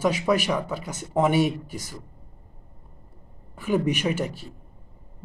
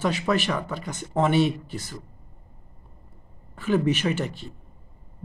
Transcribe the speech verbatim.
পঞ্চাশ পয়সা তার কাছে অনেক কিছু। আসলে বিষয়টা কি?